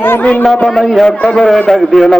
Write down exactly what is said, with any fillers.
মুমিন না বানাইয়া কবরে ডাক দিও না।